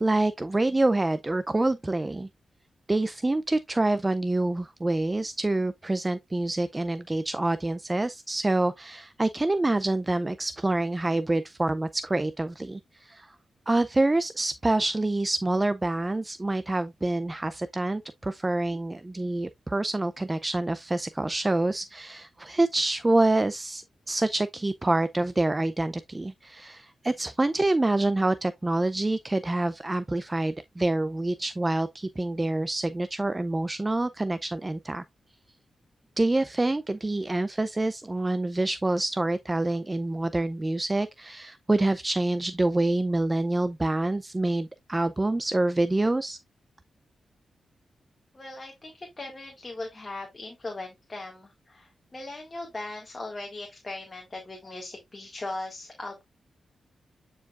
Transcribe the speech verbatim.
like Radiohead or Coldplay. They seem to thrive on new ways to present music and engage audiences, so I can imagine them exploring hybrid formats creatively. Others, especially smaller bands, might have been hesitant, preferring the personal connection of physical shows, which was such a key part of their identity. It's fun to imagine how technology could have amplified their reach while keeping their signature emotional connection intact. Do you think the emphasis on visual storytelling in modern music would have changed the way millennial bands made albums or videos? Well, I think it definitely would have influenced them. Millennial bands already experimented with music visuals,